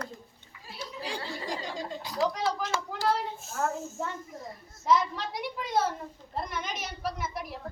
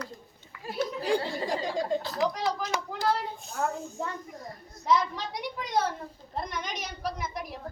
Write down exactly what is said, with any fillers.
તો પેલો કોઈનો ફોન આવે ને હા એની જાન ડાયરેક્ટ માથે નહીં પડી જવાનું ઘરના નડિયા પગના તળિયા